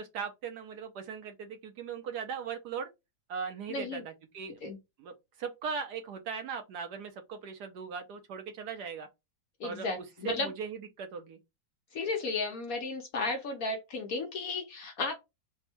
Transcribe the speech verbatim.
Staff थे ना मुझे को पसंद करते थे क्योंकि मैं उनको ज़्यादा वर्कलोड अ, नहीं देता नहीं था क्योंकि देते। म सबका एक होता है ना अपना, अगर मैं सबको प्रेशर दूँगा तो वो छोड़ के चला जाएगा और एग्ज़ैक्ट उससे मतलब मुझे ही दिक्कत होगी। Seriously I am very inspired for that thinking कि आप